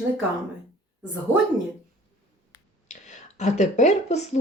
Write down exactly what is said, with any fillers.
Згодні? А тепер послухайте.